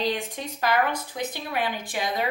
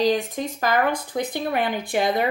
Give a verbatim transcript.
is two spirals twisting around each other.